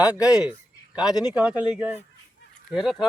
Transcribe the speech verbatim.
भाग गए, काज नहीं कहाँ चले गए।